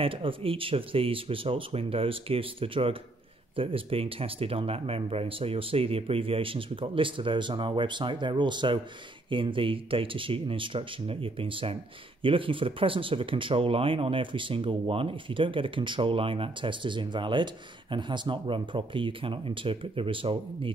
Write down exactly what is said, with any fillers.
head of each of these results windows gives the drug that is being tested on that membrane. So you'll see the abbreviations. We've got lists of those on our website. They're also in the datasheet and instruction that you've been sent. You're looking for the presence of a control line on every single one. If you don't get a control line, that test is invalid and has not run properly. You cannot interpret the result. It needs